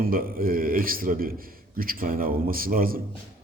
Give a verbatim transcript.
Bunda e, ekstra bir güç kaynağı olması lazım.